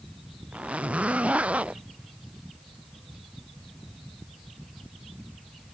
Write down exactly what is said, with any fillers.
(no speech)